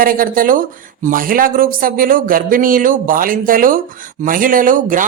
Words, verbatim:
కార్యకర్తలు, మహిళా గ్రూప్ సభ్యులు, గర్భిణీలు, బాలింతలు, మహిళలు, గ్రామ